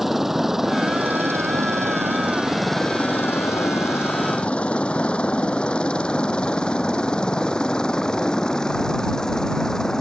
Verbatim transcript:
(no speech)